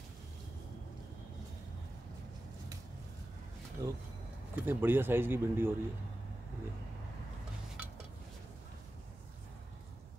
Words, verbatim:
तो कितने बढ़िया साइज की भिंडी हो रही है।